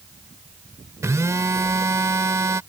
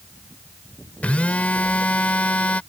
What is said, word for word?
(no speech)